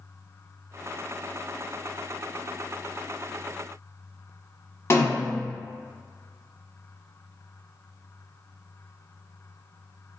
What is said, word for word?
(no speech)